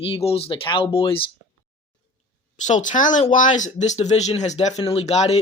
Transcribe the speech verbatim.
Eagles, the Cowboys. So talent-wise, this division has definitely got it.